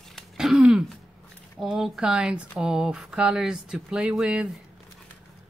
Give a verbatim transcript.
all kinds of colors to play with.